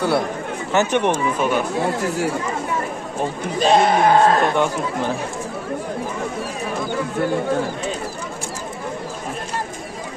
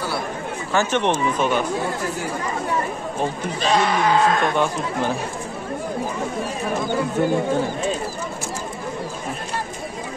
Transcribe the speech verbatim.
Qancha bo'ldi savdosi? olti yuz ellik. olti yuz ellik ming savdosi bo'ldi mana. olti yuz ellik tana.